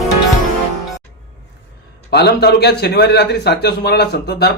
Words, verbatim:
पालम तालुक्यात शनिवारी रात्री सातच्या सुमाराला संततधार